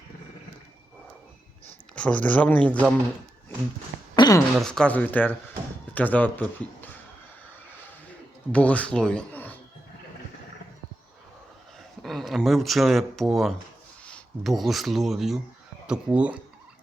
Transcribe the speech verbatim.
Що ж, державний екзамен, розказуєте, як я здав по богослов'ю. Ми вчили по богослов'ю таку